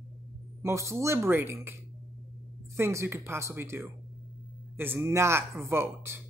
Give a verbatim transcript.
most liberating things you could possibly do is not vote.